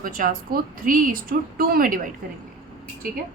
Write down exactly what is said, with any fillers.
पचास को three is to to में डिवाइड करेंगे, ठीक है।